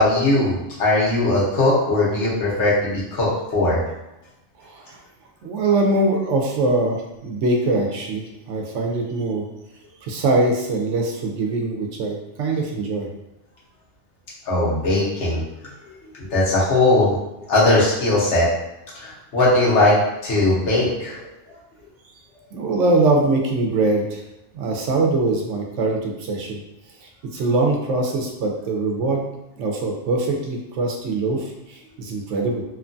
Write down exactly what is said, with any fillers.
About you? Are you a cook or do you prefer to be cooked for? Well, I'm more of a baker actually. I find it more precise and less forgiving, which I kind of enjoy. Oh, baking. That's a whole other skill set. What do you like to bake? Well, I love making bread. Uh, sourdough is my current obsession. It's a long process, but the reward of a perfectly crusty loaf is incredible.